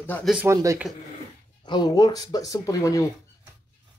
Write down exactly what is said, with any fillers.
that this one, like how it works, but simply when you